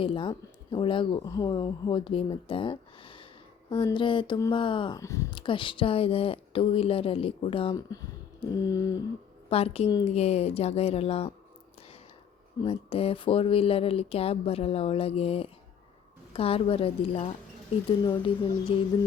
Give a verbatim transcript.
ಇಲ್ಲ. ಒಳಗೆ ಹೋದ್ವಿ ಮತ್ತು ಅಂದರೆ ತುಂಬ ಕಷ್ಟ ಇದೆ. ಟೂ ವೀಲರಲ್ಲಿ ಕೂಡ ಪಾರ್ಕಿಂಗ್ಗೆ ಜಾಗ ಇರಲ್ಲ, ಮತ್ತು ಫೋರ್ ವೀಲರಲ್ಲಿ ಕ್ಯಾಬ್ ಬರಲ್ಲ, ಒಳಗೆ ಕಾರ್ ಬರೋದಿಲ್ಲ. ಇದು ನೋಡಿ ನನಗೆ ಇದು